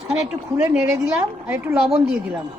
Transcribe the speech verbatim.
এখানে একটু খুলে নেড়ে দিলাম আর একটু লবণ দিয়ে দিলাম।